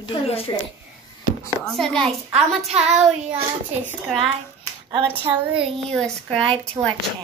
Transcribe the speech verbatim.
did yesterday. So, so guys, I'm gonna tell you to subscribe. I'm gonna tell you to subscribe to our channel.